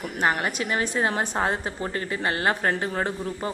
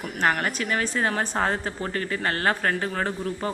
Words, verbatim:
நாங்களாம் சின்ன வயசுல இந்த மாதிரி சாதத்தை போட்டுக்கிட்டு நல்லா ஃப்ரெண்டுங்களோட குரூப்பாக